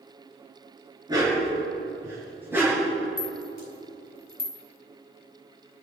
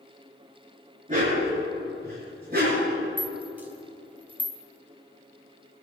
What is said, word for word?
(no speech)